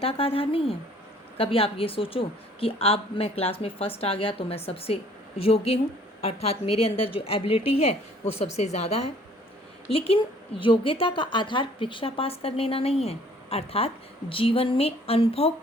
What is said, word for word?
सत्ता का आधार नहीं है। कभी आप ये सोचो कि अब मैं क्लास में फर्स्ट आ गया तो मैं सबसे योग्य हूँ, अर्थात मेरे अंदर जो एबिलिटी है वो सबसे ज़्यादा है। लेकिन योग्यता का आधार परीक्षा पास कर लेना नहीं है, अर्थात जीवन में अनुभव